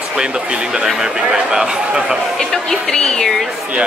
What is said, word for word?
Explain the feeling that I'm having right now. It took you three years yeah.